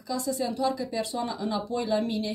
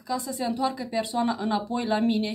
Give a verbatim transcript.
ca să se întoarcă persoana înapoi la mine